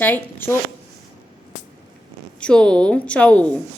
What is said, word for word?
Chó, chó, chó.